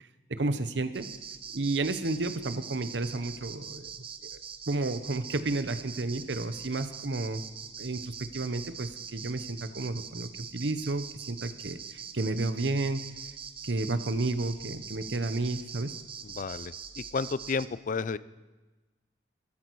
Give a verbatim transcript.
de cómo se siente. Y en ese sentido, pues tampoco me interesa mucho como como qué opine la gente de mí, pero sí más como introspectivamente, pues que yo me sienta cómodo con lo que utilizo, que sienta que, que me veo bien, que va conmigo, que, que me queda a mí, ¿sabes? Vale. ¿Y cuánto tiempo puedes dedicar?